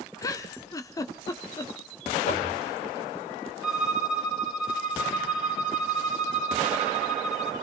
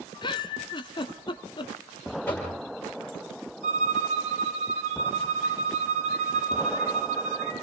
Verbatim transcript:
(no speech)